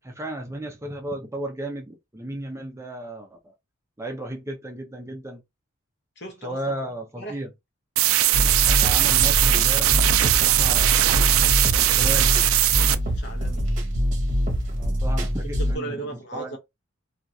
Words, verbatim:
هي فعلا اسبانيا سكوادها بدأ يتطور جامد، ولامين يامال ده لعيب رهيب جدا جدا جدا، شفت اصلا مستواه امبارح فظيع. ده عمل ماتش امبارح بصراحه مستواه جدا. ماتش عالمي. بصراحه محتاج شفت الكرة اللي جابها في جدا العارضة